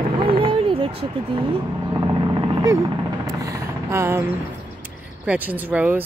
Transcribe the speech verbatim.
Hello, little chickadee. um, Gretchen's rose